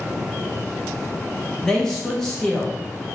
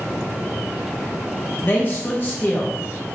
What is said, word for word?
They stood still